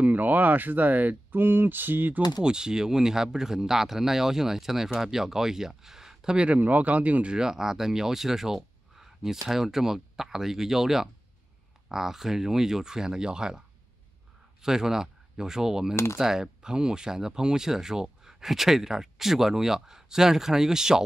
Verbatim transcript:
米楼啊是在中期、中后期，问题还不是很大，它的耐药性呢相对来说还比较高一些。特别是米楼刚定植啊，在苗期的时候，你采用这么大的一个药量啊，很容易就出现的药害了。所以说呢，有时候我们在喷雾选择喷雾器的时候，这一点至关重要。虽然是看着一个小